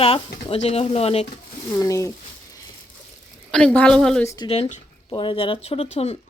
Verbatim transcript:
tough, ওই জায়গায় হলো অনেক মানে অনেক ভালো ভালো স্টুডেন্ট পড়ে, যারা ছোটো